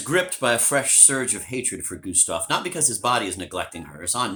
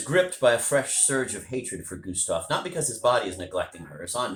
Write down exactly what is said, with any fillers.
Gripped by a fresh surge of hatred for Gustav, not because his body is neglecting hers, on